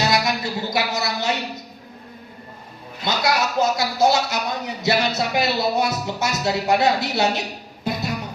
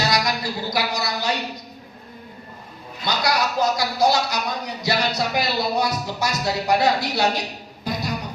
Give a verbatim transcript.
membicarakan keburukan orang lain, maka aku akan tolak amalnya. Jangan sampai lolos lepas daripada di langit pertama.